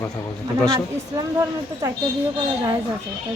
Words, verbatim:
কথা বলছেন তো দর্শক ইসলাম ধর্মে তো চারটা বিয়ে করা জায়েজ আছে।